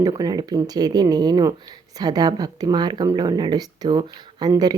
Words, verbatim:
ముందుకు నడిపించేది నేను. సదా భక్తి మార్గంలో నడుస్తూ అందరి